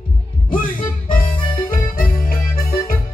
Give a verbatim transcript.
(no speech)